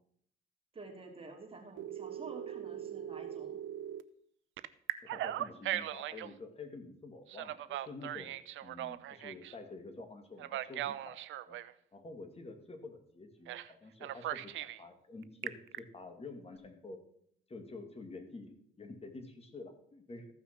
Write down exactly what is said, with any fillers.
对对对，我就想说，小时候看的是哪一种 ？Hello. Hey, little angel. Send up about thirty-eight silver dollar pancakes and about a gallon of syrup, baby. And, and a fresh T V. 就就把任务完成以后，就就就原地原原地去世了。那个